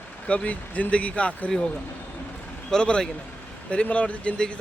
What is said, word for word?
कभी जिंदगी का आखरी होगा, बरोबर आहे की नाही. तरी मला वाटतं जिंदगीचा